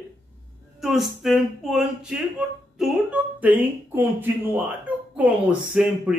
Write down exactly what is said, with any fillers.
dos tempos antigos, tudo tem continuado como sempre.